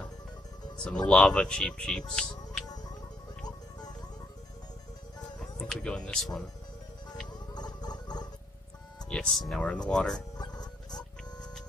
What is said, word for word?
some lava Cheep Cheeps. I think we go in this one. Yes, and now we're in the water.